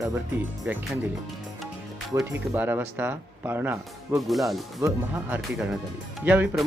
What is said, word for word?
विषयावरती व्याख्यान दिले व ठीक बारा वाजता पाळणा व गुलाल व महाआरती करण्यात आली। यावेळी